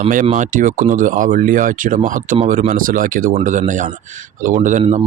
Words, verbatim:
സമയം മാറ്റിവെക്കുന്നത് ആ വെള്ളിയാഴ്ചയുടെ മഹത്വം അവർ മനസ്സിലാക്കിയത് കൊണ്ട് തന്നെയാണ്. അതുകൊണ്ട് തന്നെ നമ്മൾ